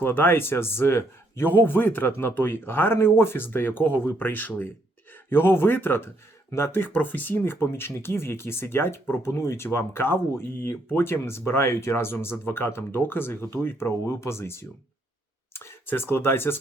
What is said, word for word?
складається з його витрат на той гарний офіс, до якого ви прийшли. Його витрат на тих професійних помічників, які сидять, пропонують вам каву і потім збирають разом з адвокатом докази, готують правову позицію. Це складається з